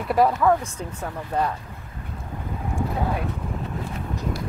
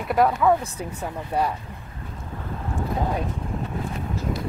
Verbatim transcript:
Think about harvesting some of that. Okay.